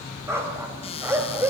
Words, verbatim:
(no speech)